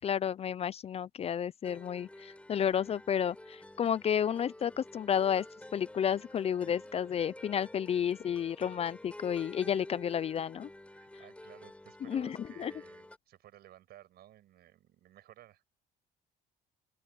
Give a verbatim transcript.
claro, me imagino que ha de ser muy doloroso, pero como que uno está acostumbrado a estas películas hollywoodescas de final feliz y romántico y ella le cambió la vida, ¿no? Ah, claro, esperabas que se fuera a levantar, ¿no? En, en- mejorara.